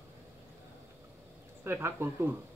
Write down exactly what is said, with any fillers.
ใส่ผักกวางตุ้ง